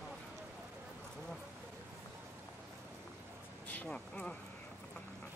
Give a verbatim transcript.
Siap.